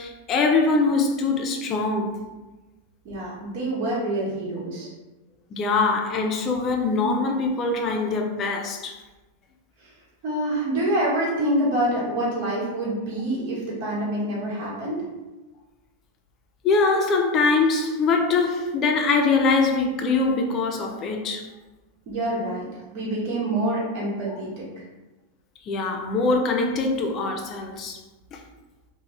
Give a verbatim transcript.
Everyone who stood strong. Yeah, and so were normal people trying their best. Yeah, sometimes, but uh, then I realized we grew because of it. Yeah, more connected to ourselves.